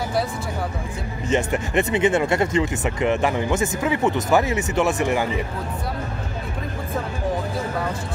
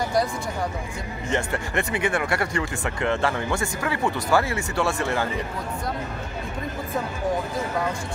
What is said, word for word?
Kada sam čekala dođem. Jeste. Reci mi generalno, kakav ti je utisak Dana Mimoze? Si prvi put u stvari ili si dolazila ranije? Prvi put sam i prvi put sam ovdje u Bauštiću.